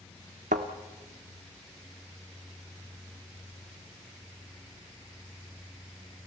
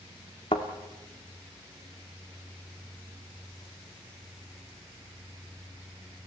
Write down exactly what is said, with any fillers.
(no speech)